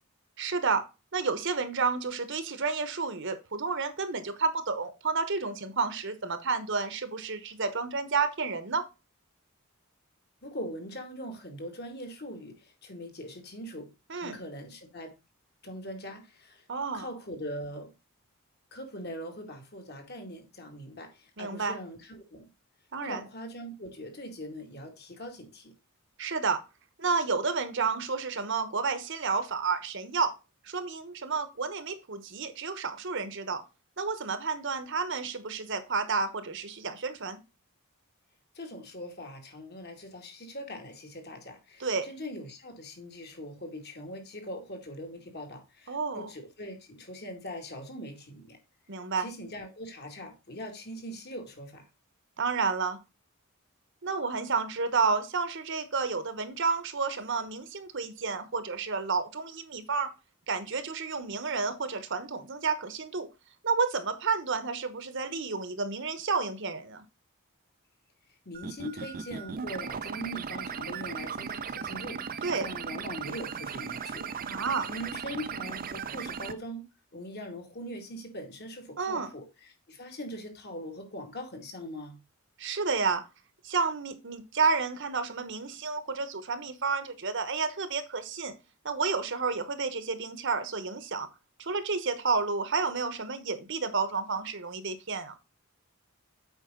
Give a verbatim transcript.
是的，那有些文章就是堆砌专业术语，普通人根本就看不懂。碰到这种情况时，怎么判断是不是是在装专家骗人呢？如果文章用很多专业术语却没解释清楚，很嗯，可能是在装专家。靠哦，谱的科普内容会把复杂概念讲明白，而不是让明白。人看不懂。遇到当然，夸张或绝对结论，也要提高警惕。是的。那有的文章说是什么国外新疗法、神药，说明什么国内没普及，只有少数人知道。那我怎么判断他们是不是在夸大或者是虚假宣传？这种说法常用来制造稀缺感来欺骗大家。真对，正有效的新技术会被权威机构或主流媒体报道，不哦，只会只出现在小众媒体里面。提明白。醒家人多查查，不要轻信稀有说法。当然了。那我很想知道，像是这个有的文章说什么明星推荐，或者是老中医秘方，感觉就是用名人或者传统增加可信度。那我怎么判断他是不是在利用一个名人效应骗人啊？明星推荐或老中医秘方常被用来增加可信度，但对往往没有科学依据。啊，因为宣传和故事包装容易让人忽略信息本身是否靠嗯，谱。你发现这些套路和广告很像吗？是的呀。像明明家人看到什么明星或者祖传秘方，就觉得哎呀特别可信。那我有时候也会被这些冰签儿所影响。除了这些套路，还有没有什么隐蔽的包装方式容易被骗啊？